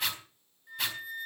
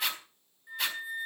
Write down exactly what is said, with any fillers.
(no speech)